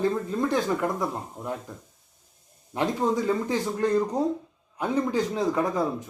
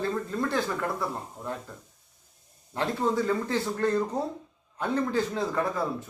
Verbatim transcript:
Limit லிமிட்டேஷனை கடந்துடலாம் ஒரு actor. நடிப்பு வந்து லிமிட்டேஷனுக்குள்ளே இருக்கும், அன்லிமிட்டேஷனே அது கடக்க ஆரம்பிச்சிடும்.